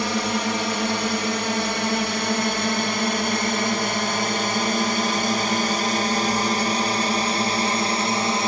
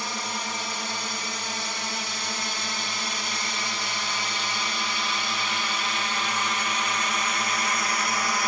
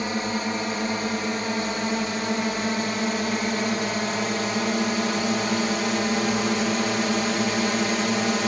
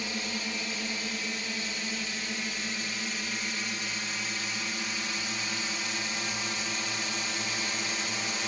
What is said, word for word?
(no speech)